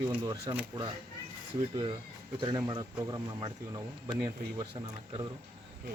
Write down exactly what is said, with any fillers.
ಈ ಒಂದು ವರ್ಷವೂ ಕೂಡ ಸ್ವೀಟ್ ವಿತರಣೆ ಮಾಡೋ ಪ್ರೋಗ್ರಾಮ್ನ ಮಾಡ್ತೀವಿ ನಾವು, ಬನ್ನಿ ಅಂತ ಈ ವರ್ಷ ನಾನು ಕರೆದ್ರು.